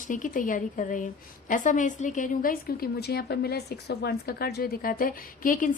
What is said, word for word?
बेचने की तैयारी कर रहे हैं। ऐसा मैं इसलिए कह रही हूँ गाइस क्योंकि मुझे यहाँ पर मिला सिक्स ऑफ वंस का कार्ड जो दिखाता है कि एक